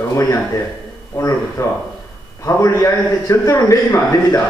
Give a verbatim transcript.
어머니한테 오늘부터 밥을 이 아이한테 절대로 먹이면 안 됩니다.